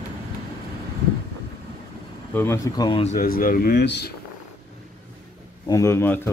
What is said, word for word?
Hörmətli kanal izləyicilərimiz, on dörd manat